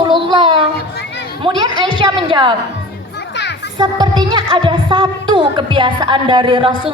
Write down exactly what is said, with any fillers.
Rasulullah. Kemudian Aisyah menjawab, sepertinya ada satu kebiasaan dari Rasul